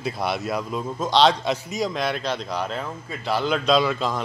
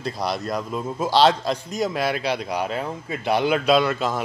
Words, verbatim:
दिखा दिया आप लोगों को। आज असली अमेरिका दिखा रहा हूँ कि डॉलर डॉलर कहाँ